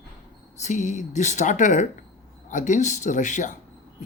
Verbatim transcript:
See, this started against Russia.